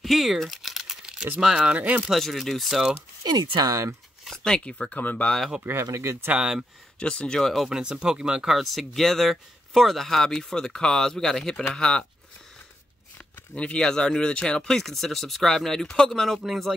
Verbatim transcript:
here is my honor and pleasure to do so anytime. Thank you for coming by. I hope you're having a good time. Just enjoy opening some Pokemon cards together for the hobby, for the cause. We got a hip and a hop. And if you guys are new to the channel, please consider subscribing. I do Pokemon openings like